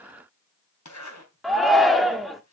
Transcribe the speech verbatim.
(no speech)